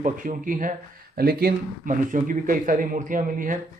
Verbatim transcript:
पक्षियों की हैं, लेकिन मनुष्यों की भी कई सारी मूर्तियां मिली है।